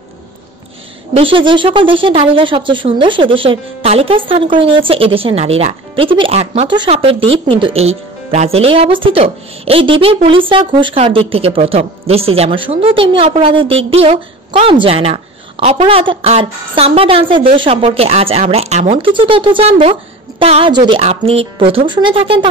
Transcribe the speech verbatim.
বিশ্বের যে সকল দেশের নারীরা সবচেয়ে সুন্দর সে দেশের তালিকায় স্থান করে নিয়েছে এদেশের নারীরা। পৃথিবীর একমাত্র সাপের দ্বীপ কিন্তু এই ব্রাজিলে অবস্থিত। এই দ্বীপের পুলিশরা ঘুষ খাওয়ার দিক থেকে প্রথম। দেশটি যেমন সুন্দর তেমনি অপরাধের দিক দিয়েও কম যায় না। অপরাধ আর সাম্বা ডান্সের দেশ সম্পর্কে আজ আমরা এমন কিছু তথ্য জানবো তা যদি আপনি প্রথম শুনে থাকেন